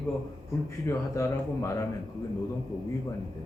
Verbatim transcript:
이거 불필요하다라고 말하면 그게 노동법 위반이 돼요.